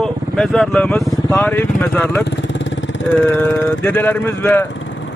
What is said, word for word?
Bu mezarlığımız tarihi bir mezarlık. Ee, dedelerimiz ve